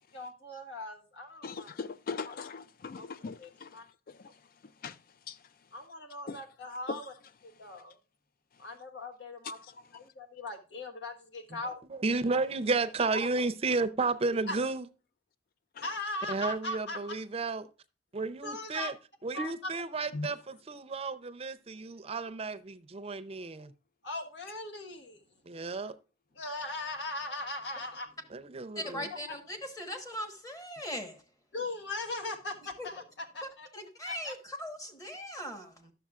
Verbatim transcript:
Yung Clubhouse. I don't know. I want to know about the hallway though. I never updated my phone. I used to be like, damn, did I just get caught? You know you got caught. You ain't see us pop in the goo and hurry up and leave out. When you sit, when you sit right there for too long to listen, you automatically join in. Oh, really? Yep. Let me just look at right there, listen. That's what I'm saying. Put me in the game, coach. Damn.